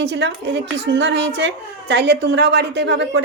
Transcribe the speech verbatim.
নিয়েছিলাম। এই যে কি সুন্দর হয়েছে, চাইলে তোমরাও বাড়িতে এভাবে করে